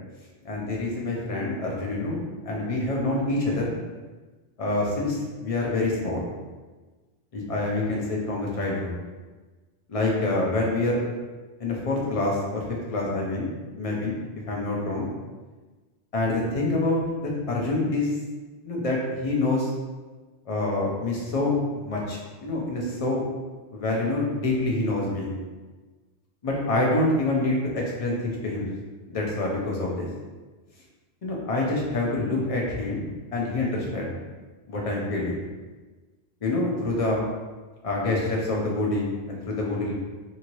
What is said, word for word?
and there is my friend Arjun, you know, and we have known each other uh, since we are very small. I, we can say from the childhood. Like uh, when we are in the fourth class or fifth class, I mean, maybe if I'm not wrong. And the thing about that Arjun is, you know, that he knows uh, me so much, you know, in a so well, you know, deeply he knows me. But I don't even need to explain things to him. That's why, because of this. You know, I just have to look at him and he understands what I'm feeling. You know, through the uh, gestures of the body and through the body